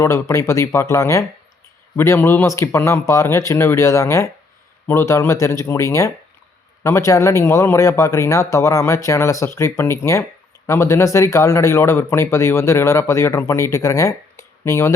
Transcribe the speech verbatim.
இதோட விற்பனை பதிவு பார்க்கலாங்க. வீடியோ முழுவதுமாக ஸ்கிப் பண்ணாமல் பாருங்கள். சின்ன வீடியோ தாங்க, முழு தகவலுமே தெரிஞ்சுக்க முடியுங்க. நம்ம சேனலை நீங்கள் முதல் முறையாக பார்க்குறீங்கன்னா தவறாமல் சேனலை சப்ஸ்கிரைப் பண்ணிக்கங்க. நம்ம தினசரி கால்நடைகளோட விற்பனை பதிவு வந்து ரெகுலராக பதிவேற்றம் பண்ணிகிட்டு இருக்கிறேங்க. நீங்கள் வந்து